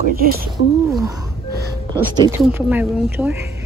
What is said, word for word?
Gorgeous. Ooh. So stay tuned for my room tour.